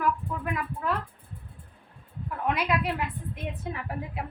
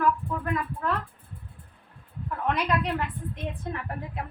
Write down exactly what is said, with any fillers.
knock করবে না পুরো, আর অনেক আগে মেসেজ দিয়েছেন, আপনাদের কেমন